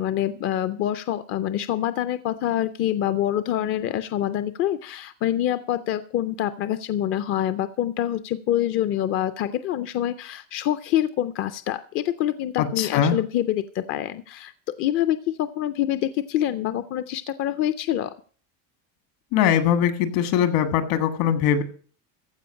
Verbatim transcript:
মানে আ ব স মানে সমাধানের কথা আরকি বা বড় ধরনের অ্যা সমাধানই করে মানে নিরাপদ আ কোনটা আপনার কাছে মনে হয় বা কোনটা হচ্ছে প্রয়োজনীয় বা থাকে না অনেক সময় শখের কোন কাজটা, এটা গুলো কিন্তু আপনি আচ্ছা। আসলে ভেবে দেখতে পারেন। তো এভাবে কি কখনো ভেবে দেখেছিলেন বা কখনো চেষ্টা করা হয়েছিল? না এভাবে কিন্তু আসলে ব্যাপারটা কখনো ভেবে